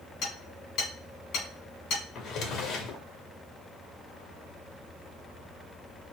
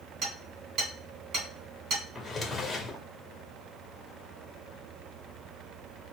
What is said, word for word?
(no speech)